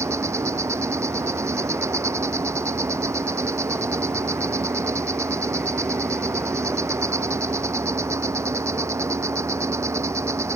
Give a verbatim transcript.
(no speech)